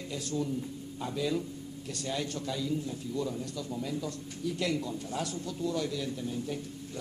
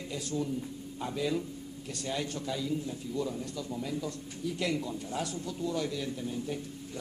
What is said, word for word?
Es un Abel que se ha hecho Caín, me figuro en estos momentos, y que encontrará su futuro, evidentemente,